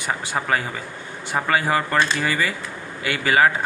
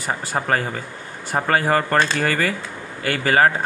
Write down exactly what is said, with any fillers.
Supply হবে। Supply হওয়ার পরে কি হইবে, এই ব্লাড